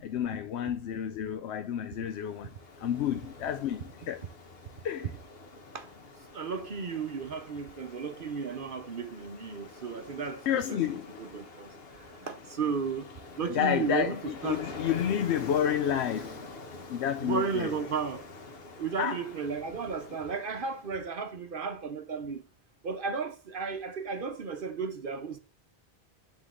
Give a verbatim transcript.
I do my one zero zero or I do my zero zero one. I'm good. That's me. And lucky you, you have to make friends. But lucky me, I know how to make my videos. So I think that's seriously. So lucky Guy, you, that, you, you live a boring life. Boring life of how? Without any friends. Like I don't understand. Like I have friends, I have people, I have connected me, but I don't. I, I think I don't see myself going to their host.